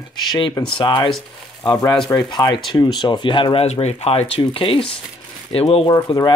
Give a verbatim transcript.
shape and size of Raspberry Pi two. So if you had a Raspberry Pi two case, it will work with a